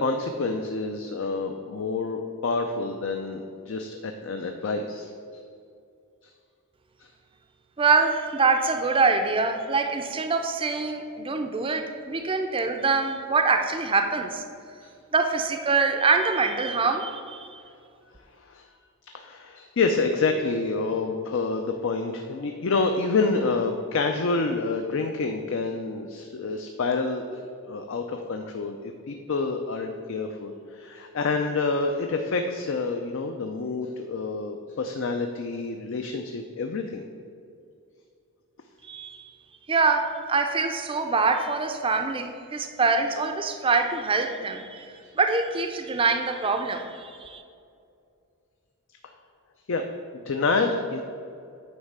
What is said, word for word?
consequence is uh, more powerful than just at an advice. Well, that's a good idea. Like instead of saying don't do it, we can tell them what actually happens, the physical and the mental harm. Yes, exactly. Uh, uh, the point. N- You know, even uh, casual uh, drinking can s- uh, spiral uh, out of control if people aren't careful, and uh, it affects, uh, you know, the mood, uh, personality, relationship, everything. Yeah, I feel so bad for his family. His parents always try to help him, but he keeps denying the problem. Yeah, denial